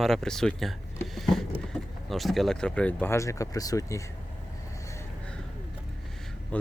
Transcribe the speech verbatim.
Фара присутня. Знову ж таки електропривід багажника присутній.